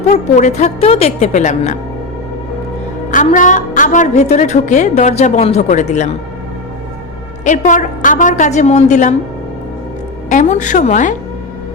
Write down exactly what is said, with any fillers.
পর পড়ে থাকতেও দেখতে পেলাম না। আমরা আবার ভেতরে ঢুকে দরজা বন্ধ করে দিলাম। এরপর আবার কাজে মন দিলাম। এমন সময়